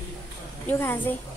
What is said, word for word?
You can see.